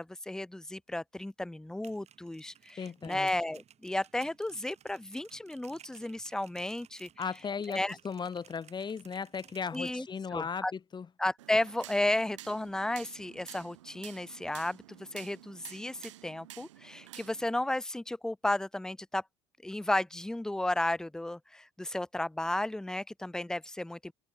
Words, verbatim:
você reduzir pra trinta minutos, né, Verdade. e até reduzir pra vinte minutos inicialmente, Até ir né. acostumando outra vez, né, até criar a rotina, o Isso, hábito. a até vo é, retornar esse essa rotina, esse hábito, você reduzir esse tempo, que você não vai se sentir culpada também de estar invadindo o horário do do seu trabalho, né, que também deve ser muito